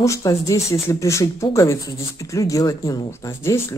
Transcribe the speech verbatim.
Потому что здесь, если пришить пуговицу, здесь петлю делать не нужно. Здесь